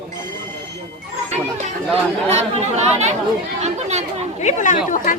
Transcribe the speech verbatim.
Ampun, ampun. Ini pulang tuhan.